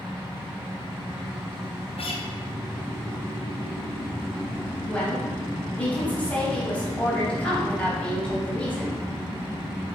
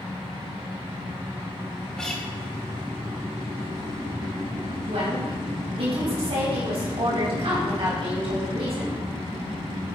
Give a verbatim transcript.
Well, begins to say it was ordered to come without being told the reason.